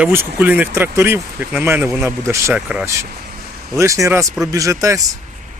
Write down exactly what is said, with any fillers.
Для вузькоколійних тракторів, як на мене, вона буде ще краще. Лишній раз пробіжитесь,